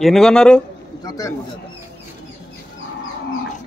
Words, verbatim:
ఎన్ని కొన్నారు?